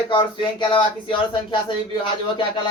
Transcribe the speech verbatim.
और स्वयं के अलावा किसी और संख्या से भी विभाज्य वो क्या कहलाएगा?